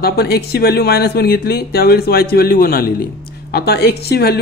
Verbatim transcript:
आता आपण x ची व्हॅल्यू मायनस वन घेतली त्यावेळेस y ची व्हॅल्यू वन आलेली. आता x ची व्हॅल्यू